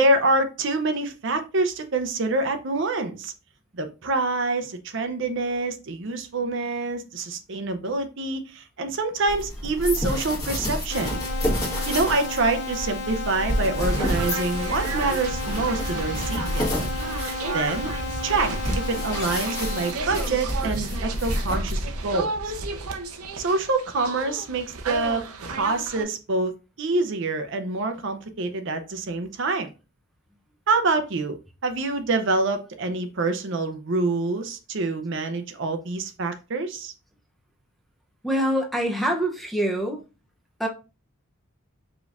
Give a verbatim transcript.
There are too many factors to consider at once. The price, the trendiness, the usefulness, the sustainability, and sometimes even social perception. You know, I try to simplify by organizing what matters most to the recipient. Then, check if it aligns with my budget and eco-conscious goals. Social commerce makes the process both easier and more complicated at the same time. How about you? Have you developed any personal rules to manage all these factors? Well, I have a few. Uh,